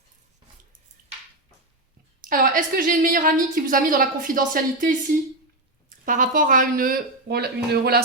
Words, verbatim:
Alors, est-ce que j'ai une meilleure amie qui vous a mis dans la confidentialité ici? Par rapport à une, une relation